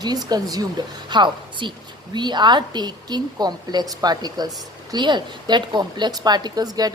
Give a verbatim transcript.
is consumed. How? See, we are taking complex particles. Clear that complex particles get